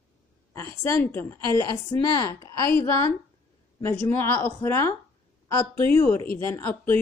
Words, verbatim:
أحسنتم. الأسماك أيضا مجموعة أخرى. الطيور، إذن الطيور